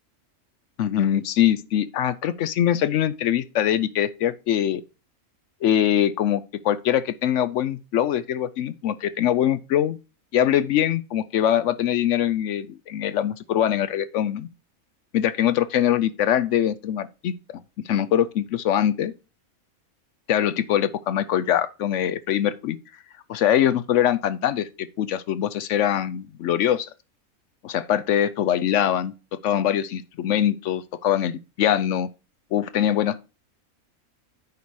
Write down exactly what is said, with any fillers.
Ujú, sí, sí. Ah, creo que sí me salió una entrevista de él y que decía que eh, como que cualquiera que tenga buen flow, decir algo así, ¿no? Como que tenga buen flow y hable bien, como que va, va a tener dinero en, el- en el- la música urbana, en el reggaetón, ¿no? Mientras que en otros géneros literal debe ser un artista. O sea, me acuerdo que incluso antes, te hablo tipo de la época Michael Jackson, eh, Freddie Mercury, o sea, ellos no solo eran cantantes, que pucha, sus voces eran gloriosas. O sea, aparte de eso, bailaban, tocaban varios instrumentos, tocaban el piano, uf, tenían buenas...